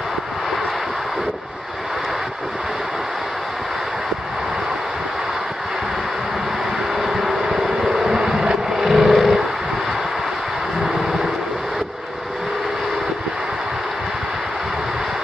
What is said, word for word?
(no speech)